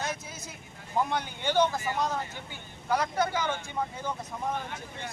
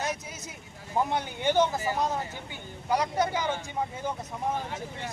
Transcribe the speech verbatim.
దయచేసి మమ్మల్ని ఏదో ఒక సమాధానం చెప్పి కలెక్టర్ గారు వచ్చి మాకు ఏదో ఒక సమాధానం చెప్పి